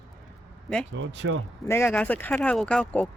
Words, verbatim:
네? 좋죠. 내가 가서 칼하고 갖고